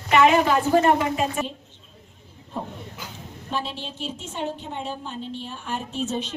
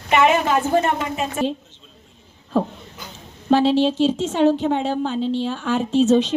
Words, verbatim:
टाळ्या वाजवून आपण त्यांचा हो माननीय कीर्ती साळुंखे मॅडम, माननीय आरती जोशी